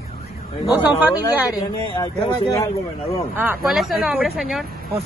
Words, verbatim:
¿O son familiares? Tiene, hay que decirle al gobernador. Ah, ¿cuál no, es su nombre, señor?